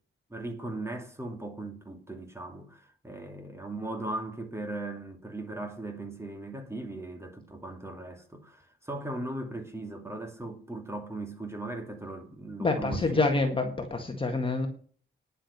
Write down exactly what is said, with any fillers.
riconnesso un po' con tutto, diciamo. Eh, È un modo anche per, per liberarsi dai pensieri negativi e da tutto quanto il resto. So che ha un nome preciso, però adesso purtroppo mi sfugge, magari te te lo, lo Beh, conosci. passeggiare, pa- pa- passeggiare nella,